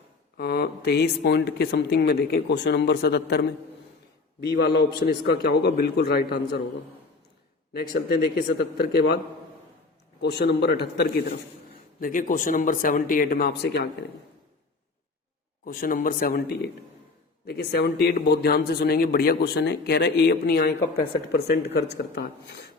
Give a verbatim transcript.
तेईस पॉइंट के समथिंग में देखें क्वेश्चन नंबर सतहत्तर में बी वाला ऑप्शन इसका क्या होगा, बिल्कुल राइट आंसर होगा। नेक्स्ट चलते हैं, देखिए सतहत्तर के बाद क्वेश्चन नंबर अठहत्तर की तरफ। देखिए क्वेश्चन नंबर सेवेंटी एट में आपसे क्या करेंगे, क्वेश्चन नंबर सेवेंटी एट। देखिए सेवेंटी एट बहुत ध्यान से सुनेंगे, बढ़िया क्वेश्चन है। कह रहा है ए अपनी आय का पैंसठ परसेंट खर्च करता है।